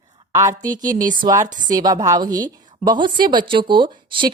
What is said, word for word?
आरती की निस्वार्थ सेवा भाव ही बहुत से बच्चों को शिक्षा